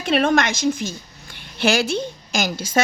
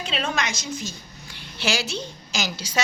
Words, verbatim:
اللي هم عايشين فيه. هادي and